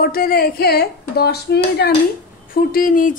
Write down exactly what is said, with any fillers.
ওতে রেখে দশ মিনিট আমি ফুটিয়ে নিয়েছি।